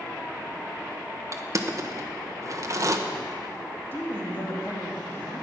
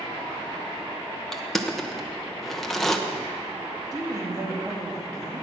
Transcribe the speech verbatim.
Do you remember the perfect time?